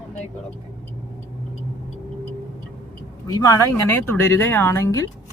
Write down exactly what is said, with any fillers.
ഈ മഴ ഇങ്ങനെ തുടരുകയാണെങ്കിൽ